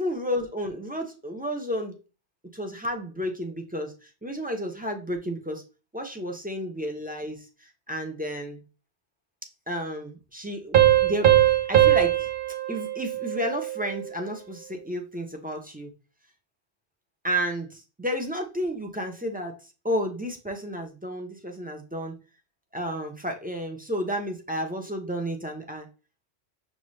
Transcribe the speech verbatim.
Rose own Rose Rose own it was heartbreaking because the reason why it was heartbreaking because what she was saying were lies, and then um she there I feel like if if if we are not friends, I'm not supposed to say ill things about you. And there is nothing you can say that, oh, this person has done, this person has done, um for um so that means I have also done it. And and